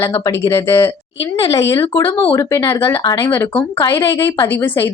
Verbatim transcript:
வழங்கப்படுகிறது. இந்நிலையில் குடும்ப உறுப்பினர்கள் அனைவருக்கும் கைரேகை பதிவு செய்து